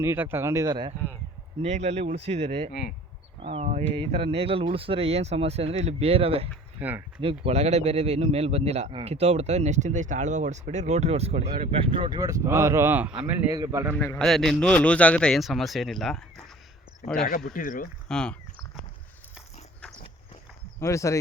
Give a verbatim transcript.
ನೀಟಾಗಿ ತಗೊಂಡಿದ್ದಾರೆ. ನೇಗ್ಲಲ್ಲಿ ಉಳಿಸಿದ್ದೀರಿ. ಈ ಥರ ನೇಗ್ಲಲ್ಲಿ ಉಳಿಸಿದ್ರೆ ಏನು ಸಮಸ್ಯೆ ಅಂದರೆ ಇಲ್ಲಿ ಬೇರವೆ ನೀವು ಒಳಗಡೆ ಬೇರೆ ಇನ್ನೂ ಮೇಲೆ ಬಂದಿಲ್ಲ, ಕಿತ್ತೋಗ್ಬಿಡ್ತವೆ. ನೆಕ್ಸ್ಟಿಂದ ಇಷ್ಟು ಆಳವಾಗಿ ಹೊಡಿಸ್ಬಿಡಿ, ರೋಟ್ರಿ ಹೊಡಿಸ್ಕೊಡಿ. Best rotary ಹೊಡಿಸ್ಕೊ. ಆಮೇಲೆ ನೇಗ್ಲು ಬಲರಾಮ್ ನೇಗ್ಲು ಅದೇ ನೀನು ಲೂಸ್ ಆಗುತ್ತೆ, ಏನು ಸಮಸ್ಯೆ ಏನಿಲ್ಲ. ಜಾಗ ಬಿಟ್ಟಿದ್ರು. ಹಾಂ ನೋಡಿ ಸರ್.